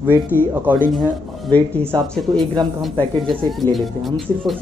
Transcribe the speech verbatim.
Wait की according है, wait के हिसाब से, तो एक ग्राम का हम पैकेट जैसे ले लेते हैं। हम सिर्फ